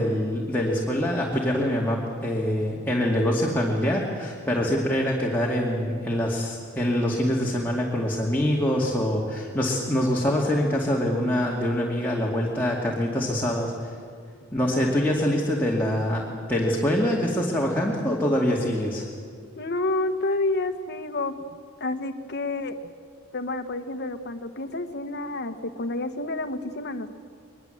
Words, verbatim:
del- de la escuela, apoyarle a mi mamá eh, en el negocio familiar, pero siempre era quedar en, en las, en los fines de semana con los amigos o nos, nos gustaba hacer en casa de una, de una amiga a la vuelta carnitas asadas. No sé, ¿tú ya saliste de la, de la escuela? ¿Ya estás trabajando o todavía sigues? No, todavía sigo. Así que, pero bueno, por ejemplo, cuando pienso en la secundaria, sí me da muchísima nostalgia.